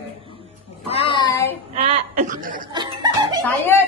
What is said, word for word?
Hai. Saya